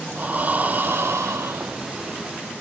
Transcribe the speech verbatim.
(no speech)